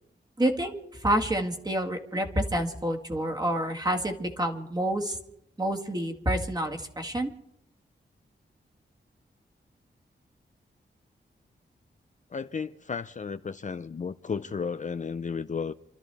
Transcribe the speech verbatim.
Do you think fashion still re- represents culture, or has it become most mostly personal expression? I think fashion represents both cultural and individual